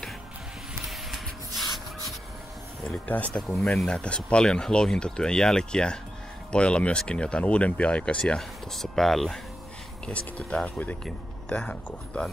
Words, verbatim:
Eli tästä kun mennään, tässä on paljon louhintatyön jälkiä. Voi olla myöskin jotain uudempia aikaisia tuossa päällä. Keskitytään kuitenkin tähän kohtaan.